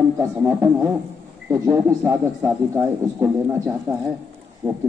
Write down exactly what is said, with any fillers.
का समापन हो तो जो भी साधक साधिकाएं उसको लेना चाहता है वो